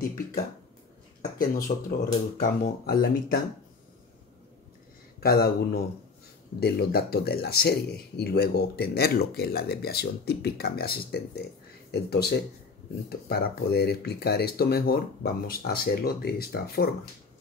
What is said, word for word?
típica a que nosotros reduzcamos a la mitad cada uno de los datos de la serie y luego obtener lo que es la desviación típica, mi asistente. Entonces, para poder explicar esto mejor, vamos a hacerlo de esta forma.